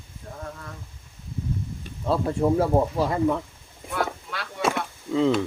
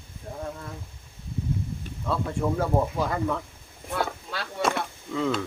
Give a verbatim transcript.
อ๋อประชุมแล้วบอกว่าท่านมักมักมักไว้ปะอืม